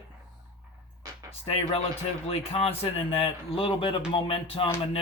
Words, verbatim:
stay relatively constant, and that little bit of momentum and